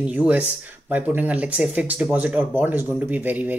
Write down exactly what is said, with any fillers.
in U S by putting a, let's say, fixed deposit or bond is going to be very, very